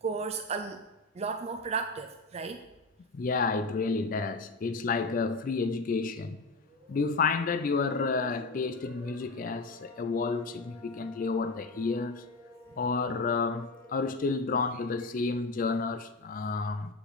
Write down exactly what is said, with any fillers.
course a lot more productive, right? Yeah, it really does. It's like a free education. Do you find that your uh, taste in music has evolved significantly over the years, or um, are you still drawn to the same genres? Um,